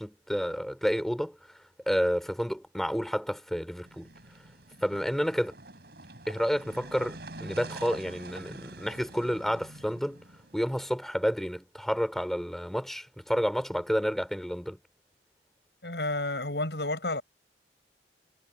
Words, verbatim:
آه، تلاقي اوضه آه، في فندق معقول حتى في ليفربول. فبما اننا كده، ايه رايك نفكر نبات خالص، يعني ن- ن- نحجز كل القعده في لندن، ويومها الصبح بدري نتحرك على الماتش، نتفرج على الماتش وبعد كده نرجع تاني لندن. آه هو انت دورت على